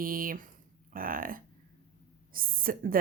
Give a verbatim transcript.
the uh, the